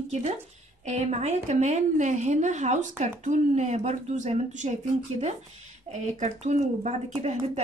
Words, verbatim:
كده. آه معايا كمان هنا هعوز كرتون برضو زي ما انتوا شايفين كده، آه كرتون، وبعد كده هنبدأ